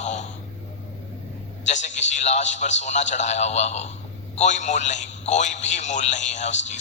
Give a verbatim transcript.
हो, जैसे किसी लाश पर सोना चढ़ाया हुआ हो। कोई मोल नहीं, कोई भी मोल नहीं है उस चीज